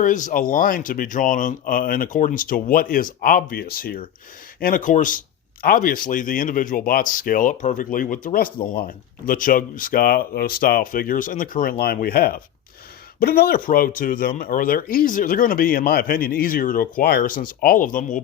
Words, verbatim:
There is a line to be drawn uh, in accordance to what is obvious here. And of course, obviously, the individual bots scale up perfectly with the rest of the line, the Chugg style figures and the current line we have. But another pro to them, or they're easier, they're going to be, in my opinion, easier to acquire since all of them will